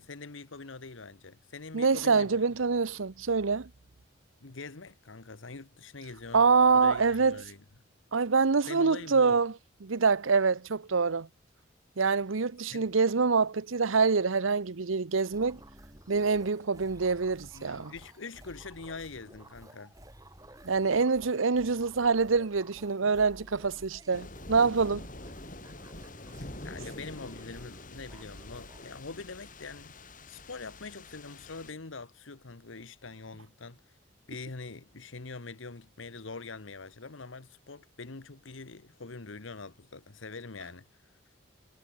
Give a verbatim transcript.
Senin en büyük hobin o değil bence. Senin en büyük Ne hobin ne sence? biliyor Beni musun? tanıyorsun. Söyle. Gezmek kanka. Sen yurt dışına geziyorsun. Aa, Buraya gelmiyorsun evet. oraya. Ay, ben nasıl Senin olayın bu. unuttum? Bir dakika, evet, çok doğru. Yani bu yurt dışını Sen gezme muhabbetiyle her yeri, herhangi bir yeri gezmek benim en büyük hobim diyebiliriz ya. üç, üç kuruşa dünyayı gezdin kanka. Yani en ucu en ucuzlusu hallederim diye düşündüm. Öğrenci kafası işte. Ne yapalım? Kanka benim hobilerim ne biliyor musun? Ya hobi demek de yani spor yapmayı çok seviyorum. Bu sıralar benim de aksıyor kanka böyle işten yoğunluktan. Bir hani üşeniyorum ediyorum gitmeye de zor gelmeye başladı ama normal spor benim çok iyi hobimdir biliyorsun az bu zaten. Severim yani.